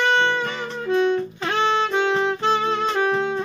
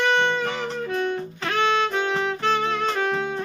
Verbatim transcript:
(no speech)